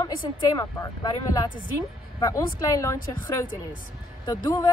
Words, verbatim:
Is een themapark waarin we laten zien waar ons Klein Landje groot in is. Dat doen we